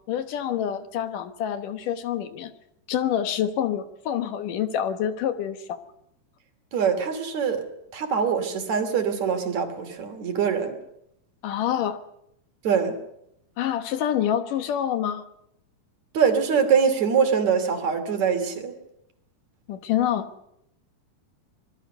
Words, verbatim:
我觉得这样的家长在留学生里面真的是凤凤毛麟角，我觉得特别少。对，他就是他把我十三岁就送到新加坡去了，一个人。啊对啊，十三你要住校了吗？对，就是跟一群陌生的小孩儿住在一起。我天呐，